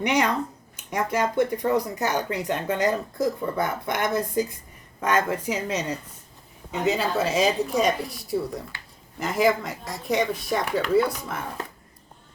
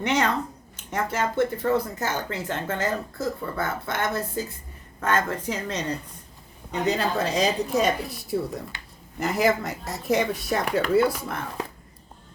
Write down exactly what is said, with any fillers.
Now, after I put the frozen collard greens, I'm going to let them cook for about five or six, five or ten minutes. And then I'm going to add the cabbage to them. Now I have my cabbage chopped up real small.